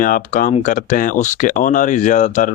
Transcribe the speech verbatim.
आप काम करते हैं उसके ओनर ही ज़्यादातर